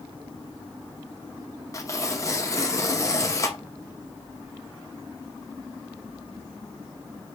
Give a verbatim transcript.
(no speech)